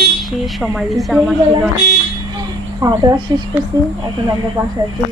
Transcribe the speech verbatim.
বেশি সময় দিয়েছে আমার ছিল না। খাওয়া দাওয়া শেষ করছি, এখন আমরা বাসায়